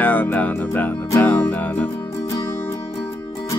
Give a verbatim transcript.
Down, down, down, down, down, down.